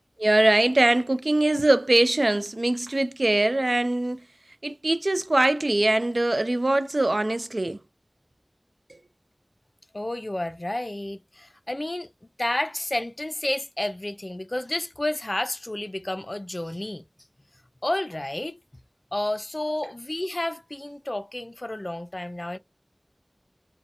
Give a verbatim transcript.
Yeah, right. And cooking is uh, patience mixed with care, and it teaches quietly and uh, rewards uh, honestly. Oh, you are right. I mean, that sentence says everything because this quiz has truly become a journey. All right. Uh, so we have been talking for a long time now.